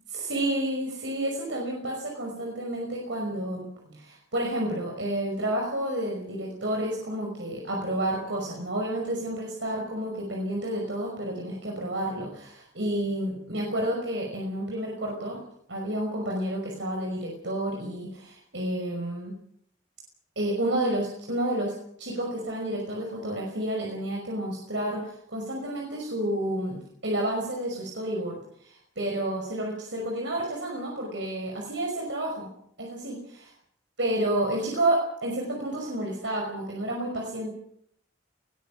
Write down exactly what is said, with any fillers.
Sí, sí, eso también pasa constantemente cuando, por ejemplo, el trabajo del director es como que aprobar cosas, ¿no? Obviamente siempre estar como que pendiente de todo, pero tienes que aprobarlo. Y me acuerdo que en un primer corto había un compañero que estaba de director y em, eh, uno de los, uno de los chicos que estaba en director de fotografía le tenía que mostrar constantemente su, el avance de su storyboard, pero se lo, rech- se lo continuaba rechazando, ¿no? Porque así es el trabajo, es así. Pero el chico en cierto punto se molestaba, como que no era muy paciente.